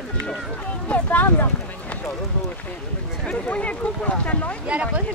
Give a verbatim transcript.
Qué tabla.